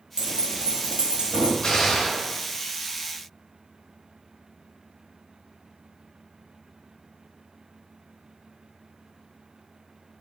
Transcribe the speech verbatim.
(no speech)